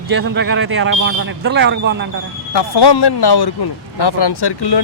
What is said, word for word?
ఉద్దేశం ప్రకారం అయితే ఎలా బాగుంటుంది? ఇద్దరులో ఎవరికి బాగుంది అంటారా? టఫ్గా ఉందండి నా వరకు. నా ఫ్రెండ్ సర్కిల్లో